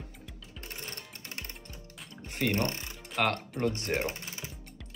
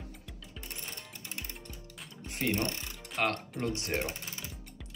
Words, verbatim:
fino allo zero.